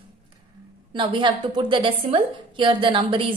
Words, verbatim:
Now we have to put the decimal. Here the number is